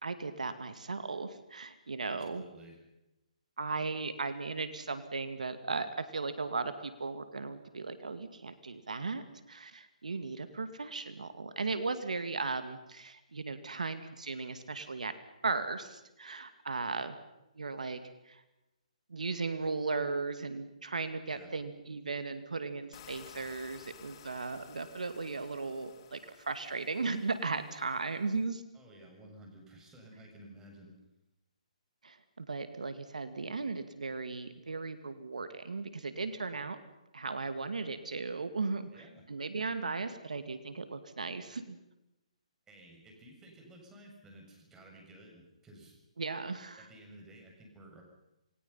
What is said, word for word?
I did that myself, you know. Absolutely. I I managed something that I I feel like a lot of people were going to be like, "Oh, you can't do that. You need a professional." And it was very, um, you know, time consuming, especially at first. Uh, you're like using rulers and trying to get Yeah. things even and putting in spacers. It was uh, definitely a little like frustrating at times. Oh, yeah, one hundred percent, I can imagine. But like you said, at the end, it's very, very rewarding because it did turn out how I wanted it to. Yeah. And maybe I'm biased, but I do think it looks nice. Hey, if you think it looks nice, then it's gotta be good. Because Yeah. at the end of the day, I think we're